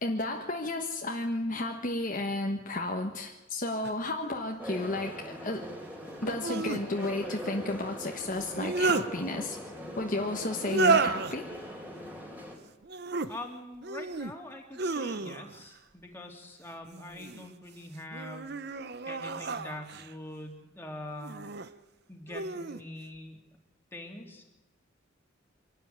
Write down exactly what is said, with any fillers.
In that way, yes, I'm happy and proud. So, how about you? Like, uh, that's a good way to think about success, like happiness. Would you also say you're happy? Um, right now, I could say yes because um, I don't really have anything that would uh, get me things